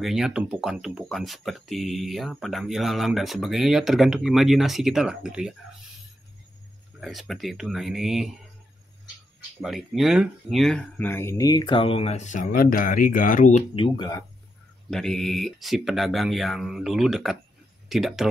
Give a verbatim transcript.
sebagainya, tumpukan-tumpukan seperti ya padang ilalang dan sebagainya, ya tergantung imajinasi kita lah gitu ya. Nah, seperti itu. Nah ini baliknya ya. Nah ini kalau nggak salah dari Garut juga, dari si pedagang yang dulu dekat tidak terlalu